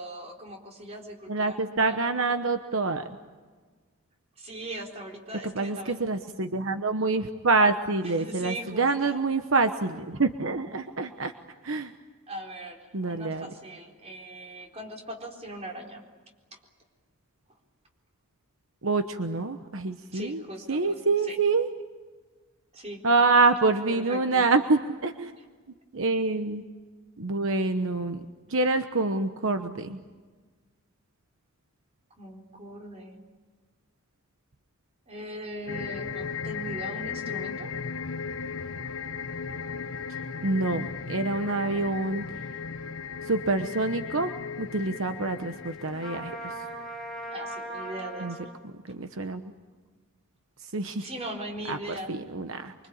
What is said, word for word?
como cosillas de Se las cultura está popular. ganando todas. Sí, hasta ahorita Lo que es que pasa es la que se verdad. las estoy dejando muy fáciles. Se las Sí, estoy dejando justo. muy fáciles. A ver, una Dale, dale. fácil. Eh, ¿cuántas patas tiene una araña? Ocho, ¿no? Ay, Sí, sí, justo, sí, justo. sí, Sí, sí. sí. Ah, por fin Perfecto. una. Eh, bueno, ¿qué era el concorde? Concorde. Eh, no tengo idea, un instrumento. No, era un avión supersónico utilizado para transportar a viajeros. Ah, sí, ni idea de No eso. sé, como que me suena. Sí. Sí, no, no hay ni Ah, por idea. fin, una.